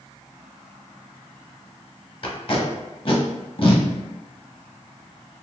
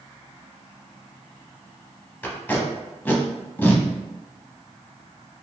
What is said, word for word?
(no speech)